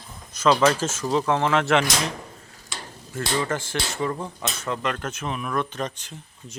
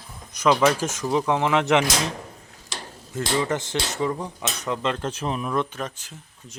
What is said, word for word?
সবাইকে শুভকামনা জানিয়ে ভিডিওটা শেষ করব। আর সবার কাছে অনুরোধ রাখছি